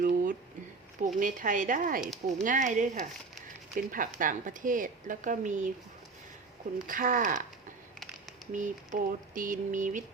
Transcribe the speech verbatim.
รูทปลูกในไทยได้ปลูกง่ายด้วยค่ะเป็นผักต่างประเทศแล้วก็มีคุณค่ามีโปรตีนมีวิ